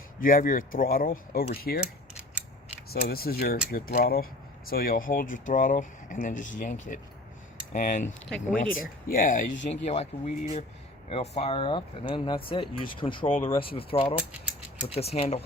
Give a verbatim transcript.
You have your throttle over here. So this is your, your throttle. So you'll hold your throttle and then just yank it. And like a weed eater. Yeah, you just yank it like a weed eater. It'll fire up and then that's it. You just control the rest of the throttle with this handle